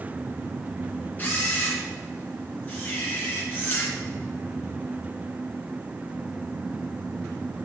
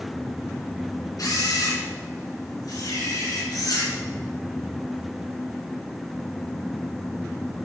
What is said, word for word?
(no speech)